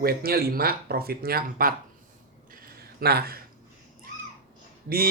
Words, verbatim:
weight-nya lima, profit-nya empat. Nah, di